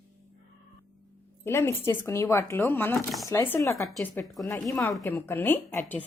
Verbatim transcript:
ఇలా మిక్స్ చేసుకుని ఈ వాటిలో మనం స్లైసుల్లా కట్ చేసి పెట్టుకున్న ఈ మామిడికాయ ముక్కల్ని యాడ్ చేసి